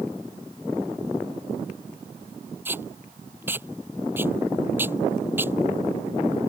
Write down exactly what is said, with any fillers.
(no speech)